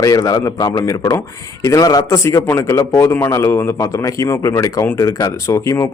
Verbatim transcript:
குறையிறதால இந்த ப்ராப்ளம் ஏற்படும். இதெல்லாம் ரத்த சிகப்பணுக்களில் போதுமான அளவு வந்து பார்த்தோம்னா ஹீமோகுளோபினோட கவுண்ட் இருக்காது. So haemo